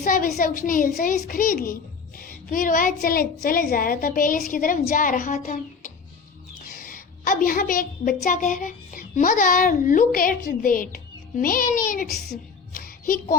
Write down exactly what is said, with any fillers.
सब इसे उसने हिल सर्विस खरीद ली। फिर वह चले चले जा रहा था, पैलेस की तरफ जा रहा था। अब यहाँ पे एक बच्चा कह रहा है, mother look at that many it's he